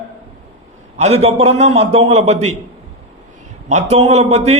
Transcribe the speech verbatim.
அதுக்கப்புறம் தான் மற்றவங்களை பற்றி மற்றவங்களை பற்றி